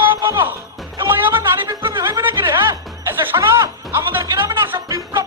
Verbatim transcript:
বাবা, এ মাই আমার নারী বিপ্লবী হইবে নাকি রে? হ্যাঁ, এসে শোনো, আমাদের গ্রামে না সব বিপ্লব